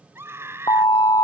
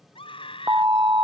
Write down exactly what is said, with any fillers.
(no speech)